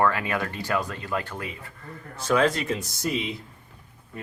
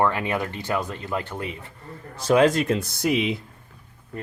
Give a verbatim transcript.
or any other details that you'd like to leave. So as you can see,